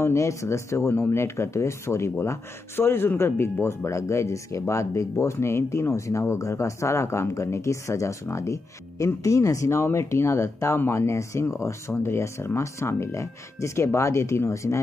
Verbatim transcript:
ने सदस्यों को नॉमिनेट करते हुए सॉरी बोला। सॉरी सुनकर बिग बॉस भड़क गए, जिसके बाद बिग बॉस ने इन तीनों हसीनाओं को घर का सारा काम करने की सजा सुना दी। इन तीन हसीनाओं में टीना दत्ता, मान्या सिंह और सौंदर्या शर्मा शामिल है, जिसके बाद ये तीनों हसीनाएं